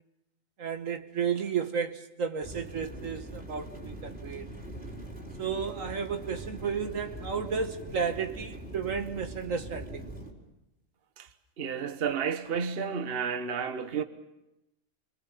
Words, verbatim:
and it really affects the message which is about to be conveyed. So, I have a question for you: that how does clarity prevent misunderstandings? Yeah, that's a nice question, and I'm looking